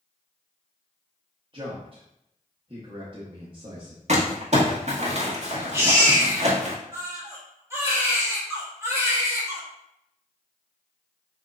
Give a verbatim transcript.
Jumped, he corrected me incisively.